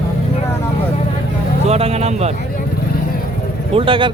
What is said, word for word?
Chuadanga number full টাকার